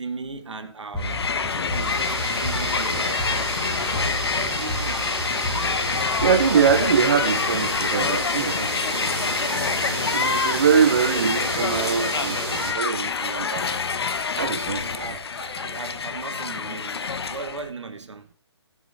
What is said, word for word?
Me and um Yeah, I think they, I think they have a sense together. It's very, very emotional and very emotional. That's the song. I've, I've, I've not seen the movie. What, what's the name of the song?